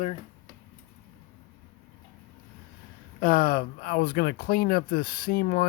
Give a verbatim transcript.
Um, I was going to clean up this seam line